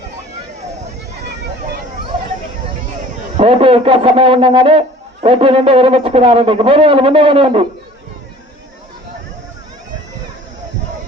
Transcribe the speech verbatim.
పోటీ ఇంకా సమయం ఉండగానే పోటీ నుండి విరమించుకున్నారండి. మూడు వేల ముందు ఉంది.